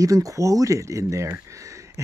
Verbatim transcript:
even quoted in there.